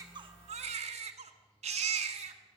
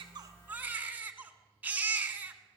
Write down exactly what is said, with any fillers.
(no speech)